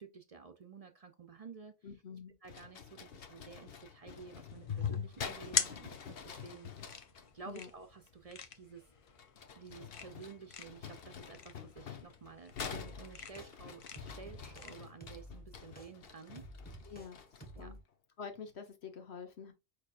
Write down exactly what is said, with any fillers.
bezüglich der Autoimmunerkrankung behandle. Ich Mhm. bin da gar nicht so, dass ich dann sehr ins Detail gehe, was meine persönlichen Probleme sind. Und deswegen glaube Ja. ich auch, hast du recht, dieses dieses Persönliche, ich glaube, das ist etwas, was ich noch mal so 'ne Stellschraube Stellschraube an der ich so 'n bisschen drehen kann. Ja, Ja. super. Freut mich, dass es dir geholfen